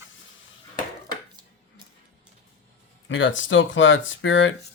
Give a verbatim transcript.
We got Still Clad Spirit.